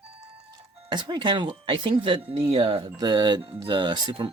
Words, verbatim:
That's why I kind of I think that the uh, the the super